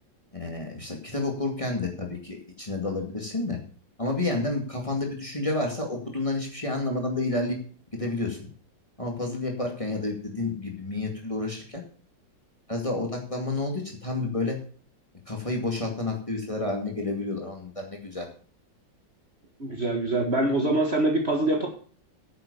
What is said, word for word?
Eee, işte, kitap okurken de tabii ki içine dalabilirsin de ama bir yandan kafanda bir düşünce varsa okuduğundan hiçbir şey anlamadan da ilerleyip gidebiliyorsun. Ama puzzle yaparken ya da dediğin gibi minyatürle uğraşırken biraz daha odaklanman olduğu için tam bir böyle kafayı boşaltan aktiviteler haline gelebiliyorlar. O yüzden ne güzel. Güzel, güzel. Ben o zaman seninle bir puzzle yapıp